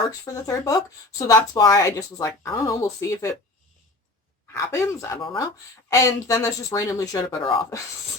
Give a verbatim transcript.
arcs for the third book. So that's why I just was like, I don't know, we'll see if it happens. I don't know. And then this just randomly showed up at her office.